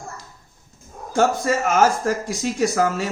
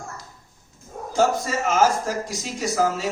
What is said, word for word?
तब से आज तक किसी के सामने